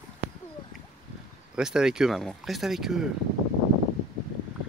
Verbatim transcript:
Reste avec eux, maman. Reste avec eux.